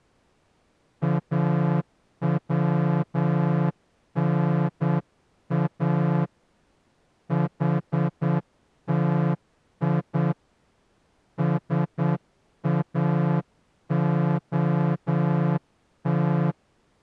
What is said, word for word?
(no speech)